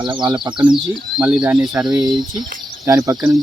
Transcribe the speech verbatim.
వాళ్ళ వాళ్ళ పక్క నుంచి మళ్ళీ దాన్ని సర్వే చేయించి దాని పక్క నుంచి